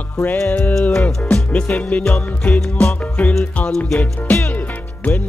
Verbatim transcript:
mackerel. Me say me yum tin mackerel and get ill. When